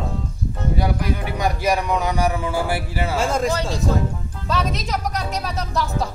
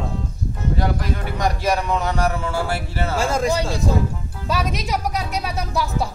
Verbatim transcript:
ਚੱਲ ਭਾਈ ਤੁਹਾਡੀ ਮਰਜ਼ੀ ਆ ਰਮਾਉਣਾ ਨਾ ਰਮਾਉਣਾ ਮੈਂ ਕੀ ਲੈਣਾ ਮੈਂ ਤਾਂ ਰਿਸ਼ਤਾ ਬਾਗ ਜੀ ਚੁੱਪ ਕਰਕੇ ਮੈਂ ਤੁਹਾਨੂੰ ਦੱਸਦਾ